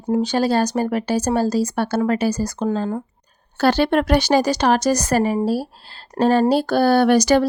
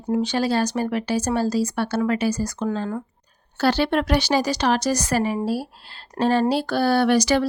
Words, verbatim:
నిమిషాలు గ్యాస్ మీద పెట్టేసి మళ్ళీ తీసి పక్కన పెట్టేసేసుకున్నాను. కర్రీ ప్రిపరేషన్ అయితే స్టార్ట్ చేసేసానండి. నేను అన్ని వెజిటేబుల్స్